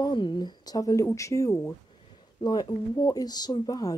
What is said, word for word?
fun to have a little chill. Like, what is so bad?